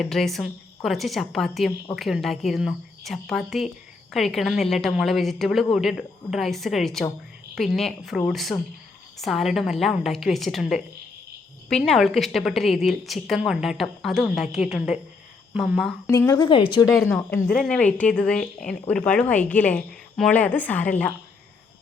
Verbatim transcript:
Fried റൈസും കുറച്ച് ചപ്പാത്തിയും ഒക്കെ ഉണ്ടാക്കിയിരുന്നു. ചപ്പാത്തി കഴിക്കണം എന്നില്ല കേട്ടോ മോളെ, വെജിറ്റബിൾ കൂടിയ റൈസ് കഴിച്ചോ. പിന്നെ ഫ്രൂട്ട്സും സാലഡും എല്ലാം ഉണ്ടാക്കി വെച്ചിട്ടുണ്ട്. പിന്നെ അവൾക്ക് ഇഷ്ടപ്പെട്ട രീതിയിൽ ചിക്കൻ കൊണ്ടാട്ടം അതും ഉണ്ടാക്കിയിട്ടുണ്ട്. മമ്മ നിങ്ങൾക്ക് കഴിച്ചുകൂടായിരുന്നോ? എന്തിനെന്നെ വെയിറ്റ് ചെയ്തത്? ഒരുപാട് വൈകിയില്ലേ മോളെ? അത് സാരല്ല,